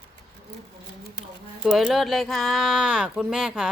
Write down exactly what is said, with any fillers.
สวยเลิศเลยค่ะคุณแม่ค่ะ